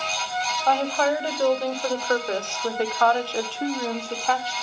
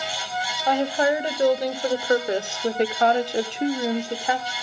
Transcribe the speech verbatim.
I have hired a building for the purpose, with a cottage of two rooms attached